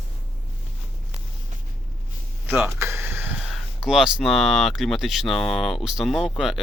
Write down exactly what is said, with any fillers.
Так, класна кліматична установка.